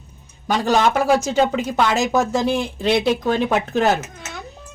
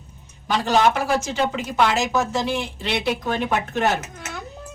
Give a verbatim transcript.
మనకు లోపలికి వచ్చేటప్పటికి పాడైపోద్దని రేట్ ఎక్కువని పట్టుకురారు.